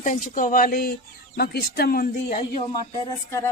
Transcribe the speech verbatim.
పెంచుకోవాలి, మాకు ఇష్టం ఉంది, అయ్యో మా టెర్రస్ ఖరాబ్